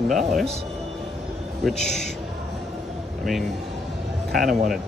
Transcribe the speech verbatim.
dollars, which, I mean, kind of want to